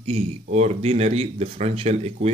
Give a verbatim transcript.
E. Ordinary differential equation